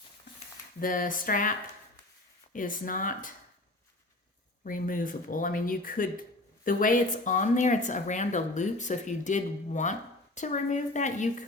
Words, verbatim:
The strap is not removable. I mean, you could, the way it's on there, it's around a loop. So if you did want to remove that, you